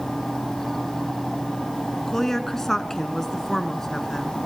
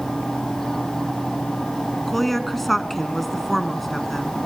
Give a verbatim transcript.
Kolya Krasotkin was the foremost of them.